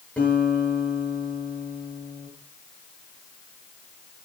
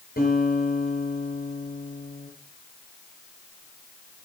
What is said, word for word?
(no speech)